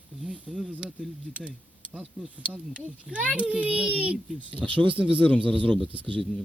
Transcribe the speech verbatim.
Коли везете дітей. Вас просто так, ну, хочу. А що ви з тим візиром зараз робите, скажіть мені?